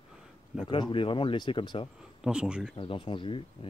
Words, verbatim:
Là, je voulais vraiment le laisser comme ça. Dans son jus. Dans son jus. Et